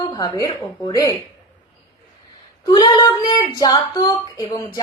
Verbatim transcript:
ভাবের ওপরে। তুলা লগ্নের জাতক এবং